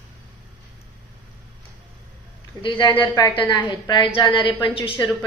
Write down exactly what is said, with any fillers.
Designer pattern आहेत. Price जाणार आहे पंचवीसशे रुपये.